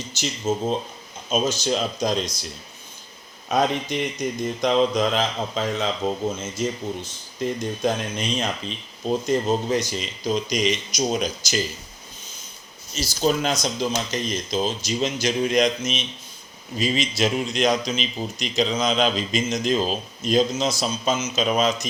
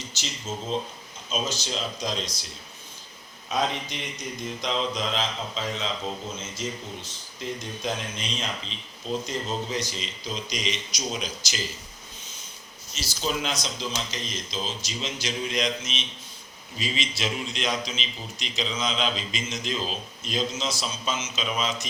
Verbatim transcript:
ઈચ્છિત ભોગો અવશ્ય આપતા રહેશે. આ રીતે તે દેવતાઓ દ્વારા અપાયેલા ભોગોને જે પુરુષ તે દેવતાને નહીં આપી પોતે ભોગવે છે તો તે ચોર જ છે. ઇસ્કોનના શબ્દોમાં કહીએ તો જીવન જરૂરિયાતની વિવિધ જરૂરિયાતોની પૂર્તિ કરનારા વિભિન્ન દેવો યજ્ઞ સંપન્ન કરવાથી